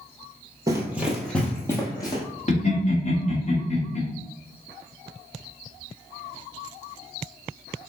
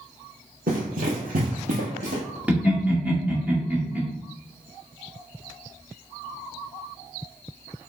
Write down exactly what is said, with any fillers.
(no speech)